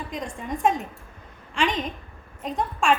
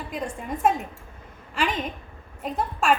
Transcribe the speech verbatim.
ते रस्त्यानं चालली आणि एकदम पाठ